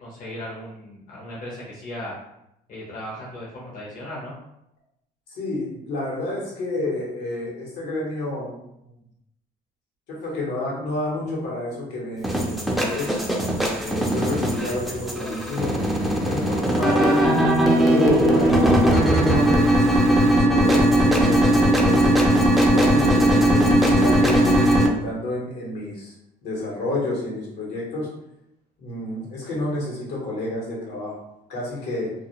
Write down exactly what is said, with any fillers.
conseguir algún, alguna empresa que siga eh, trabajando de forma tradicional, ¿no? Sí, la verdad es que eh, este gremio, yo creo que no da, no da mucho para eso que me, que me comentas. Eh, yo soy diseñador de cosas diseño. Implementando en, en mis desarrollos y en mis proyectos, mm, es que no necesito colegas de trabajo. Casi que